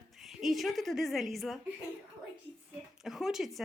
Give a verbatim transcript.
І чого ти туди залізла? Хочеться. Хочеться?